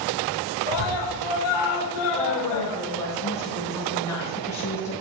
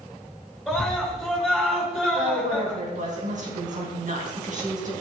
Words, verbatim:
Fire!